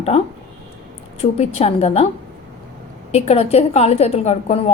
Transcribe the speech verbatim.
చూపించాను కదా. ఇక్కడ వచ్చేసి కాళ్ళు చేతులు కడుక్కొని